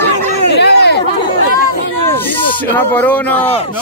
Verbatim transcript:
Uno por uno.